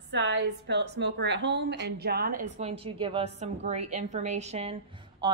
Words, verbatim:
size pellet smoker at home, and John is going to give us some great information